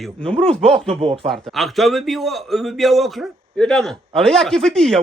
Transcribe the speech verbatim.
No mróz, bo okno było otwarte. A kto wybijał, wybijał okno? Wiadomo. Ale jakie wybijał?